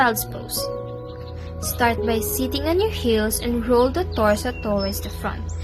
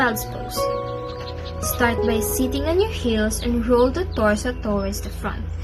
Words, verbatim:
Child's pose. Start by sitting on your heels and roll the torso towards the front.